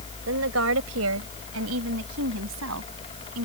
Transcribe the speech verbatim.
Then the guard appeared, and even the king himself,